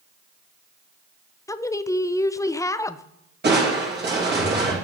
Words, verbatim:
How many do you usually have?